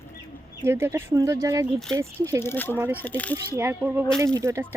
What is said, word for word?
যেহেতু একটা সুন্দর জায়গায় ঘুরতে এসেছি সেই জন্য তোমাদের সাথে একটু শেয়ার করবো বলে ভিডিওটা